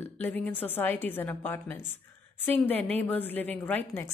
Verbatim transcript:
living in societies and apartments, seeing their neighbors living right next